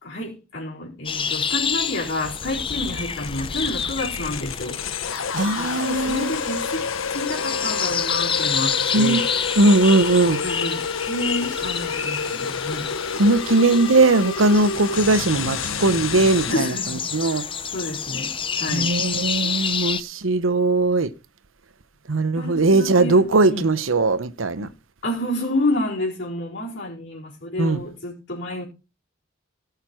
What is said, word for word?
はい、あの、えっと、スカンディナビアがスカイチームに入ったのは去年のくがつなんですよ。ああ、それで成績少なかったんだろうなっていうのがあって、うんうんうん。で、あの、その記念で他の航空会社も巻き込んでみたいな感じの。そうですね。はい。えー、面白い。なるほど。えー、じゃあどこ行きましょうみたいな。あ、そうそうなんですよ。もうまさに今それうん。をずっと毎